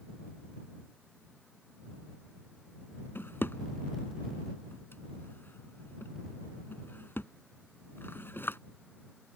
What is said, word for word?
(no speech)